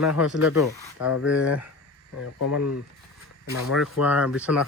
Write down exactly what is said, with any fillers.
হৈছিলেতো তাৰ বাবে অকণমান মামৰি খোৱা বিচনা